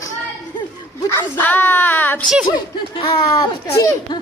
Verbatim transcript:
Апчхи! Апчхи!